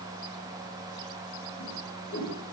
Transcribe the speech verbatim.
(no speech)